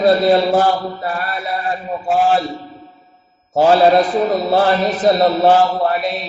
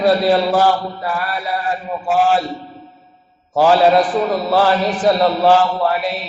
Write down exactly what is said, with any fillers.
رضي الله تعالى عنه قال قال رسول الله صلى الله عليه